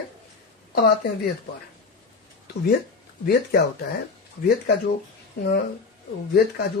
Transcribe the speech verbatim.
अब आते हैं वेद पर। तो वेद वेद क्या होता है? वेद का जो वेद का जो